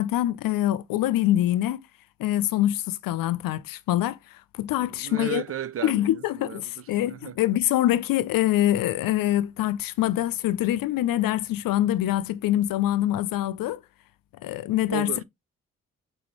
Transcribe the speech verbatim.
zaten e, olabildiğine e, sonuçsuz kalan tartışmalar. Bu tartışmayı Evet evet yani insanlardır. e, e, bir sonraki e, e, tartışmada sürdürelim mi? Ne dersin? Şu anda birazcık benim zamanım azaldı. E, ne Olur. dersin?